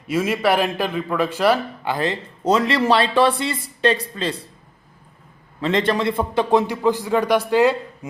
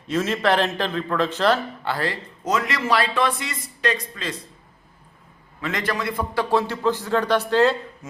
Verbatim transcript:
युनिपॅरेंटल reproduction आहे. Only mitosis text place, म्हणजे याच्यामध्ये फक्त कोणती प्रोसेस घडत असते,